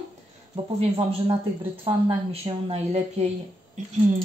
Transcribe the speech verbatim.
bo powiem Wam, że na tych brytwannach mi się najlepiej